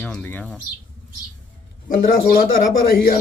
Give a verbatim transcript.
ਹੁੰਦੀਆਂ ਪੰਦਰਾਂ ਸੋਲਾਂ ਧਾਰਾ ਪਰ ਅਸੀਂ